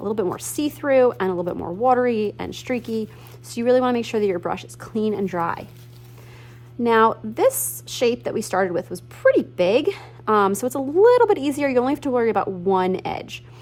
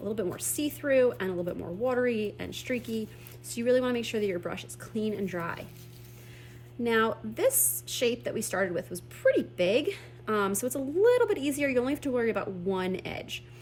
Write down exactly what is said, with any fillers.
a little bit more see-through and a little bit more watery and streaky. So you really want to make sure that your brush is clean and dry. Now, this shape that we started with was pretty big, um, so it's a little bit easier. You only have to worry about one edge.